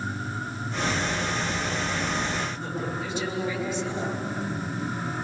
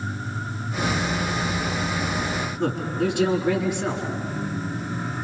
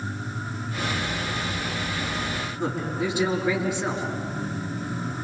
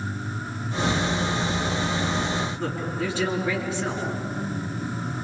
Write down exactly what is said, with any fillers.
Look, there's General Grant himself.